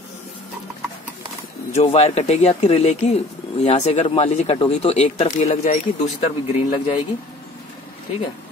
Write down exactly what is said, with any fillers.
जो वायर कटेगी आपकी रिले की, यहाँ से अगर मान लीजिए कट होगी तो एक तरफ ये लग जाएगी, दूसरी तरफ ग्रीन लग जाएगी। ठीक है।